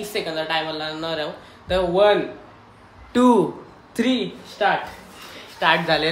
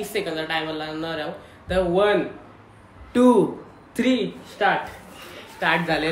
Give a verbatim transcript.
तीस सेकंदचा टायमर लावणार आहोत. तर one two three start start झाले.